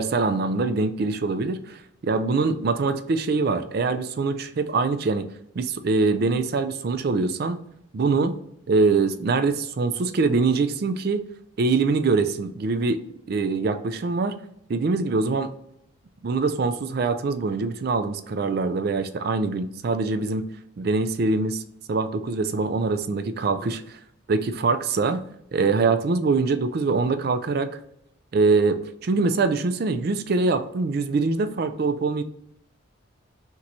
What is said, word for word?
anlamda bir denk geliş olabilir. Ya bunun matematikte şeyi var. Eğer bir sonuç hep aynı, yani bir e, deneysel bir sonuç alıyorsan bunu e, neredeyse sonsuz kere deneyeceksin ki eğilimini göresin gibi bir e, yaklaşım var. Dediğimiz gibi o zaman bunu da sonsuz hayatımız boyunca bütün aldığımız kararlarda veya işte aynı gün sadece bizim deney serimiz sabah dokuz ve sabah on arasındaki kalkıştaki farksa e, hayatımız boyunca dokuz ve onda kalkarak e, çünkü mesela düşünsene yüz kere yaptın, yüz birincide farklı olup olmayıp